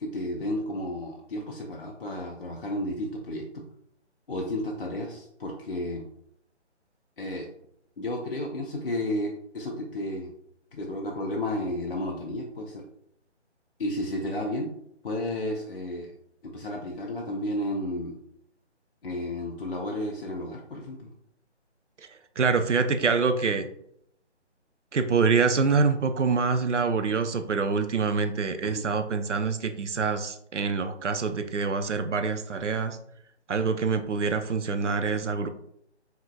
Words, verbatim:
que te den como tiempos separados para trabajar en distintos proyectos o distintas tareas, porque eh, yo creo, pienso que eso que te, que te provoca problemas es la monotonía, puede ser. Y si se te da bien, puedes eh, empezar a aplicarla también en, en tus labores en el hogar, por ejemplo. Claro, fíjate que algo que, que podría sonar un poco más laborioso, pero últimamente he estado pensando es que quizás en los casos de que debo hacer varias tareas, algo que me pudiera funcionar es agru-